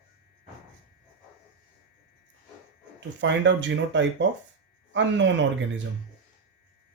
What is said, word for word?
to find out genotype of unknown organism.